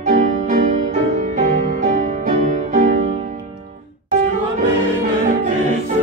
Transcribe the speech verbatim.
(no speech)